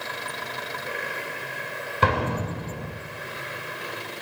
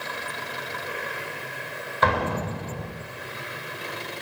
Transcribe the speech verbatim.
(no speech)